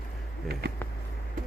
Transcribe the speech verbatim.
예.